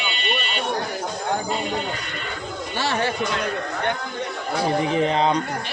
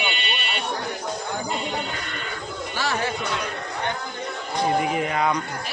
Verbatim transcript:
এদিকে আম